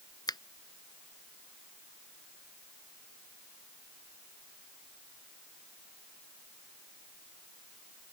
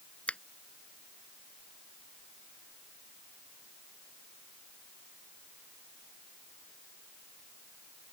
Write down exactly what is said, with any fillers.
(no speech)